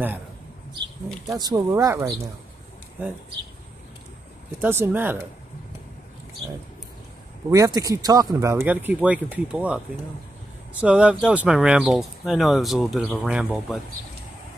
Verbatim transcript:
matter. I mean, that's where we're at right now. Right? It doesn't matter. Right? But we have to keep talking about it. We got to keep waking people up, you know. So that, that was my ramble. I know it was a little bit of a ramble, but